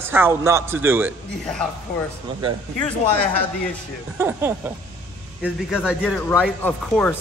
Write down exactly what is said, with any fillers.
how not to do it. Yeah, of course. Okay. Here's why I had the issue. Is because I did it right, of course.